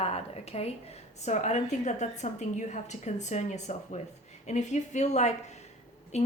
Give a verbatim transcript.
bad, okay? So I don't think that that's something you have to concern yourself with. And if you feel like